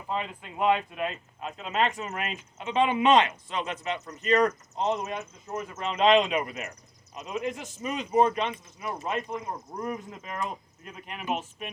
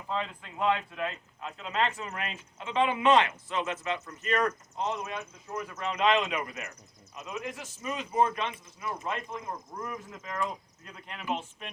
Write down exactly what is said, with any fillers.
fire this thing live today. Uh, it's got a maximum range of about a mile. So that's about from here all the way out to the shores of Round Island over there. Although it is a smooth bore gun, so there's no rifling or grooves in the barrel to give the cannonball spin.